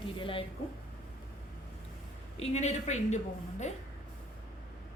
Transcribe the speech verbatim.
Material ആയിരിക്കും. ഇങ്ങനെ ഒരു പ്രിന്റ് പോകുന്നുണ്ട്.